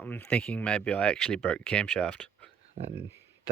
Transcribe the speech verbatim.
I'm thinking maybe I actually broke the camshaft, and